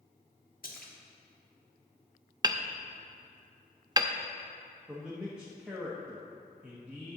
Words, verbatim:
From the mixed character, indeed,